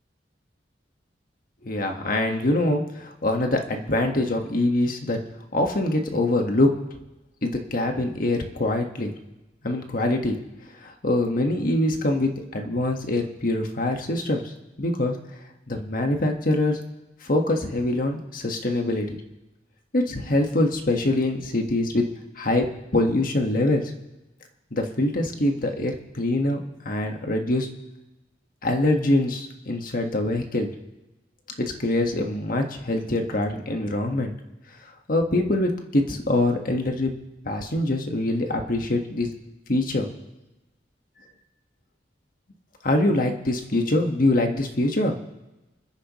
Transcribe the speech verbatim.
Yeah, and you know, another advantage of E Vs that often gets overlooked is the cabin air quietly. I mean quality. Uh, many E Vs come with advanced air purifier systems because the manufacturers focus heavily on sustainability. It's helpful especially in cities with high pollution levels. The filters keep the air cleaner and reduce allergens inside the vehicle. It creates a much healthier driving environment. Uh, people with kids or elderly passengers really appreciate this feature. Are you like this feature? Do you like this feature?